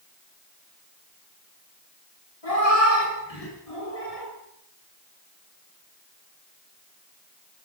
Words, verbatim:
(no speech)